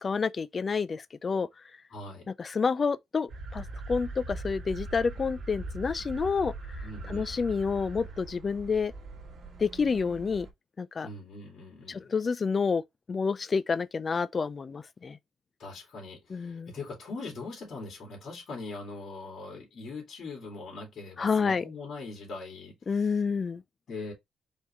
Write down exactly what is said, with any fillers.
使わなきゃいけないですけど、はい。なんかスマホとパソコンとかそういうデジタルコンテンツなしのうんうん。楽しみをもっと自分でできるように、なんかうんうんうんうん。ちょっとずつ脳を戻していかなきゃなとは思いますね。確かに。え、うん。ていうか当時どうしてたんでしょうね。確かにあの、YouTube もなければスマはい。ホもない時代うーん。で